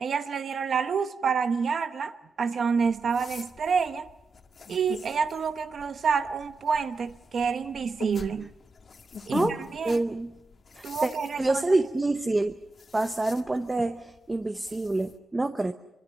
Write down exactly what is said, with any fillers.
Ellas le dieron la luz para guiarla hacia donde estaba la estrella y ella tuvo que cruzar un puente que era invisible. Y oh, también eh, tuvo que resolver... Es difícil pasar un puente invisible, ¿no crees?